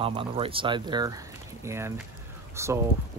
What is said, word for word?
um, on the right side there. And so